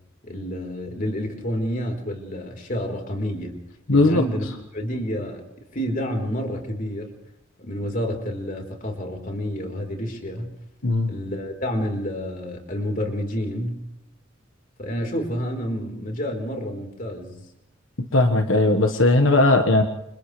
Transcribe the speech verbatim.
للإلكترونيات والأشياء الرقمية. يعني عندنا في بالضبط. السعودية في دعم مرة كبير من وزارة الثقافة الرقمية وهذه الأشياء، مم. دعم ال- المبرمجين. فأنا أشوفها أنا مجال مرة ممتاز. فاهمك، ايوه، بس هنا بقى يعني